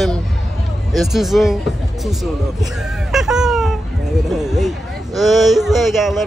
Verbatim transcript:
It's too soon? Too soon, though. Gotta get the whole weight. Uh, he said he gotta let